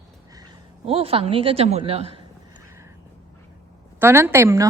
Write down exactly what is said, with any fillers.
โอ้ฝั่งนี้ก็จะหมดแล้วตอนนั้นเต็มเนาะ